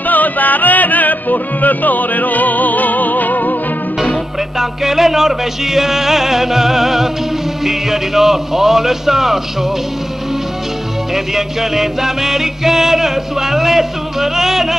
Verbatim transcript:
Dos arènes pour le torero. On prétend que les Norvégiennes, filles du Nord, ont le sang chaud. Et bien que les Américaines soient les souveraines,